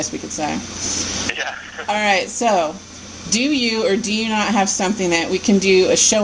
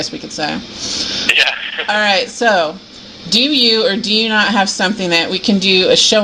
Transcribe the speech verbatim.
we could say. Yeah. All right, so do you or do you not have something that we can do a show